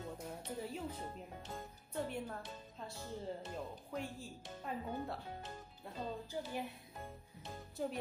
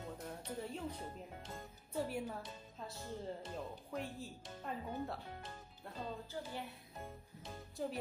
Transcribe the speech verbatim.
我的这个右手边的话，这边呢它是有会议办公的，然后这边这边。